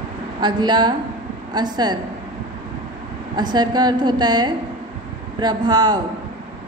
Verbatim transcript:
अगला असर, असर का अर्थ होता है प्रभाव।